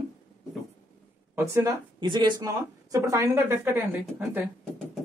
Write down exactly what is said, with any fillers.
Two వచ్చిందా? ఈజీగా వేసుకున్నావా? So ఇప్పుడు ఫైనల్ గా డెట్ కట్టేయండి అంతే.